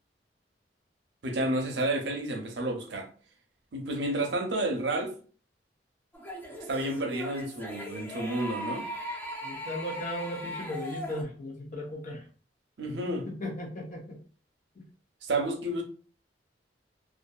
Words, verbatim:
Pues ya no se sabe de Félix y empezarlo a buscar. Y pues mientras tanto el Ralph está bien perdido en su, en su mundo, ¿no? Buscando acá una pinche bebidita, como si fuera coca. Ujú. Está buscando.